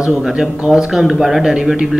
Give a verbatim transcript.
होगा जब cos का हम दोबारा डेरिवेटिव